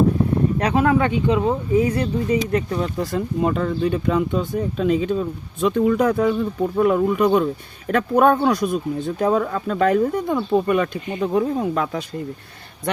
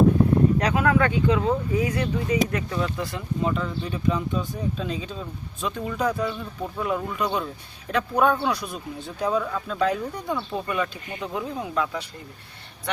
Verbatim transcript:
এখন আমরা কি করব, এই যে দুইটাই দেখতে পাচ্ছেন মোটরের দুইটা প্রান্ত আছে, একটা নেগেটিভ, যদি উল্টো হয় তাহলে কিন্তু প্রপেলার উল্টো করবে, এটা পোড়ার কোনো সুযোগ নেই। যদি আবার আপনি বাইরে যেতে তাহলে প্রপেলার ঠিক মতো করবে এবং বাতাস হইবে।